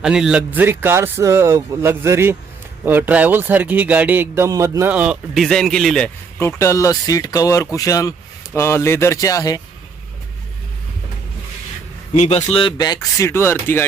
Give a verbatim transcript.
आणि luxury cars luxury ट्रॅव्हलसारखी ही गाडी एकदम मधनं डिझाईन केलेली आहे. टोटल सीट कवर कुशन लेदरचे आहे. मी बसलोय बॅक सीटवर. ती गाडी